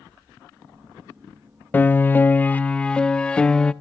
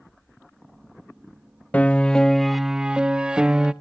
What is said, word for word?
(no speech)